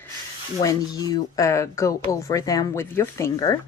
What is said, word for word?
when you uh, go over them with your finger.